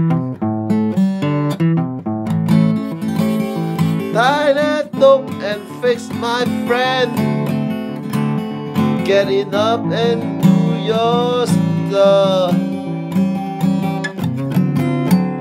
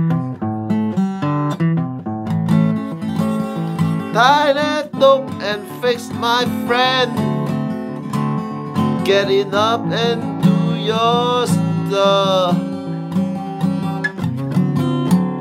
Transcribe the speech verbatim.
Tie that dope and fix my friend. Getting up and do your stuff.